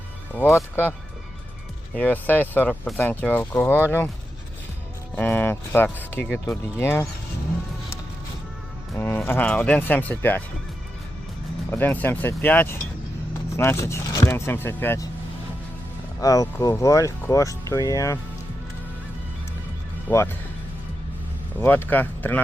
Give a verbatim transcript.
водка, ю ес ей сорок відсотків алкоголю. Е, так, скільки тут є? Е, ага, один сімдесят п'ять. один сімдесят п'ять, значить один сімдесят п'ять алкоголь коштує. Вот. Водка тринадцять.